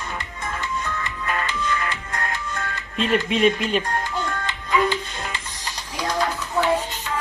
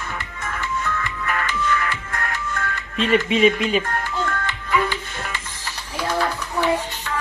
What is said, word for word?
Bilip bilip bilip.